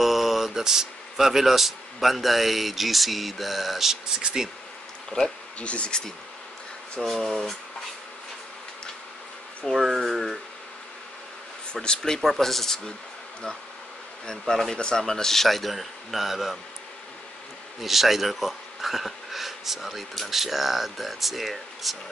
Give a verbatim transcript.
So that's Favelos Bandai G C sixteen, correct? G C sixteen. So for for display purposes, it's good, no? And para may kasama na si Shider na um, yung Shider ko. So rito lang siya. That's it. So